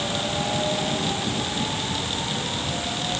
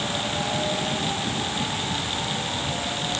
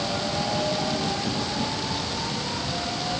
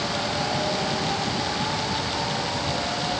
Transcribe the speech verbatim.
(no speech)